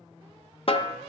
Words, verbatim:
(no speech)